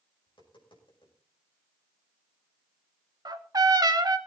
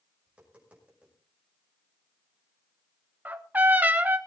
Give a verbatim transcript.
(no speech)